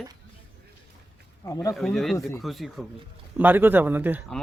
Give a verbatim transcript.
আমরা খুবই খুশি খুবই। বাড়ি কোথায় আপনাদের?